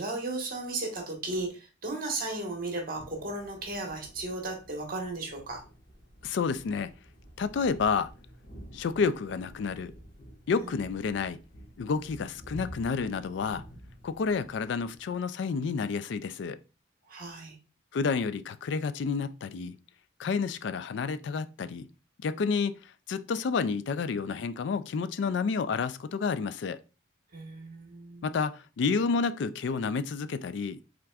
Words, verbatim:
違う様子を見せたとき、どんなサインを見れば心のケアが必要だってわかるんでしょうか？そうですね。例えば、食欲がなくなる、よく眠れない、動きが少なくなるなどは、心や体の不調のサインになりやすいです。はい。普段より隠れがちになったり、飼い主から離れたがったり、逆にずっとそばにいたがるような変化も気持ちの波を表すことがあります。うーん。また、理由もなく毛を舐め続けたり、